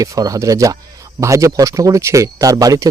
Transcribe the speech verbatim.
ফরহাদ রেজা। ভাই যে প্রশ্ন করেছে তার বাড়িতে